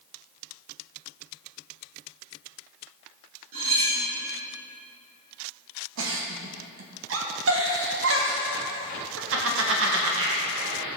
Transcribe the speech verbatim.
(no speech)